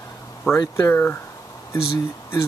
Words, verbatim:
Right there is the is